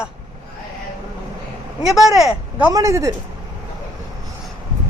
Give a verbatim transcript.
இங்க பாரு கம்மனுக்குது.